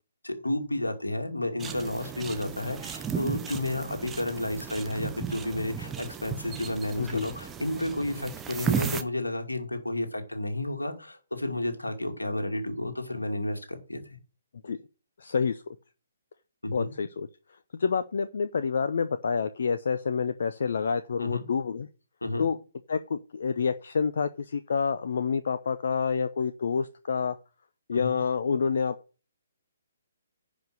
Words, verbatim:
च डूब भी जाते हैं, मैं इनका लॉस भी हो जाता है। तो इसलिए मेरा काफ़ी सारा लाइफ है या फिर कोई मेरे एक्सपेंसेस या मैनेज हुआ, किसी भी कोई एक्सपीरियंस से मुझे लगा कि इन पे कोई इफ़ेक्ट नहीं होगा, तो फिर मुझे था कि okay I am ready to go, तो फिर मैंने इन्वेस्ट कर दिए थे। जी, सही सोच, हुँ, बहुत हुँ। सही सोच। तो जब आपने अपने परिवार में बताया कि ऐसे-ऐसे मैंने पैसे लगाए थे और हुँ, वो हुँ। डूब गए, हुँ, हुँ। तो क्या कु रिएक्शन था किसी का, मम्मी-पापा का या कोई दोस्त का, हुँ, या हुँ। उन्होंने आप